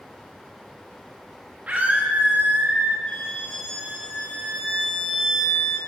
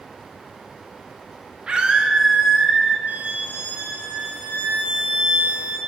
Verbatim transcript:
(no speech)